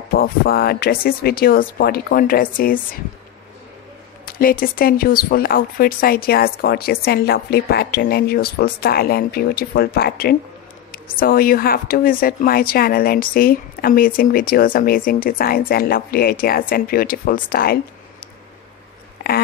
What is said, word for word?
of uh, dresses videos, bodycon dresses, latest and useful outfits ideas, gorgeous and lovely pattern and useful style and beautiful pattern. So you have to visit my channel and see amazing videos, amazing designs and lovely ideas and beautiful style.